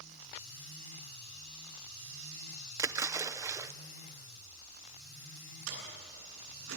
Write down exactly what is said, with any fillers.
(no speech)